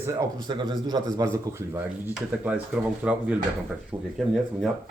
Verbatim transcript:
Oprócz tego, że jest duża, to jest bardzo kochliwa. Jak widzicie, Tekla jest krową, która uwielbia kąpać z człowiekiem, nie, Sunia?